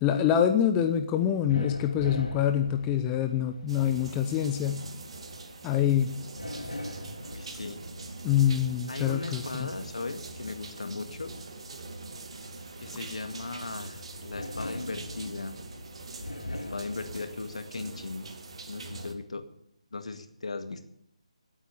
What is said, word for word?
La, la Death Note es muy común, es que pues es un cuadrito que dice Death Note, no hay mucha ciencia. Ahí. Sí. Mm, hay pero una espada, que... ¿sabes? Que me gusta mucho. Que se llama la espada invertida. La espada invertida que usa Kenshin. No sé si te has visto, no sé si te has visto